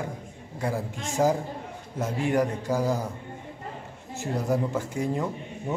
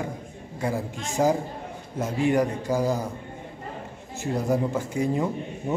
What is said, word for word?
garantizar la vida de cada ciudadano pasqueño, ¿no?